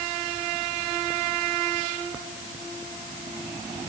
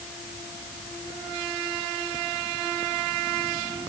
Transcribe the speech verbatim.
(no speech)